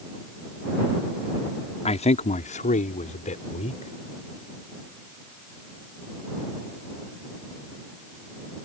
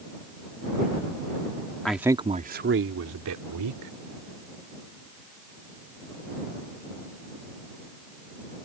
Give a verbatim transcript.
I think my three was a bit weak.